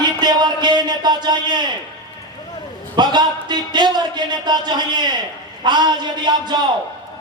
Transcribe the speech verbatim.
तेवर के नेता चाहिए, बगावती तेवर के नेता चाहिए। आज यदि आप जाओ